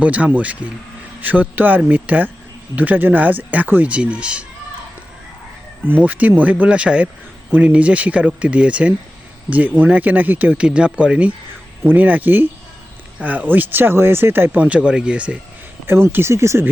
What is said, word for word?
বোঝা মুশকিল। সত্য আর মিথ্যা দুটা যেন আজ একই জিনিস। মুফতি মহিবুল্লাহ সাহেব উনি নিজে স্বীকারোক্তি দিয়েছেন যে ওনাকে নাকি কেউ কিডন্যাপ করেনি, উনি নাকি ইচ্ছা হয়েছে তাই পঞ্চগড়ে গিয়েছে। এবং কিছু কিছু